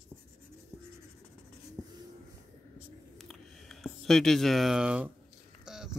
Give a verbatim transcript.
So it is uh,